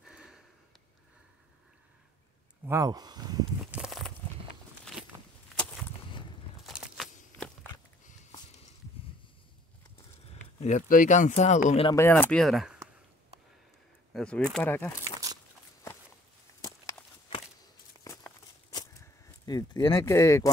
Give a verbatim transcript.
Wow. Ya estoy cansado, miren vaya la piedra de subir para acá. Y tiene que